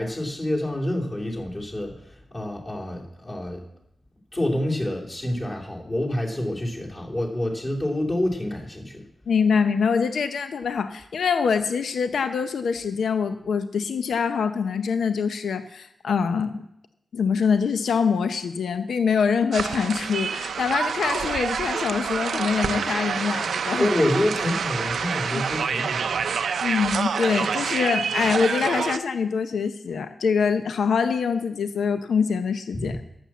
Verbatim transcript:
排斥世界上任何一种就是呃呃呃做东西的兴趣爱好，我不排斥我去学它，我我其实都都挺感兴趣的。明白明白，我觉得这个真的特别好，因为我其实大多数的时间，我我的兴趣爱好可能真的就是，呃，怎么说呢，就是消磨时间，并没有任何产出，哪怕是看书也是看小说，可能也没啥营养。我觉得很少人看小说。嗯，对，就是哎，我觉得还是要向你多学习，这个好好利用自己所有空闲的时间。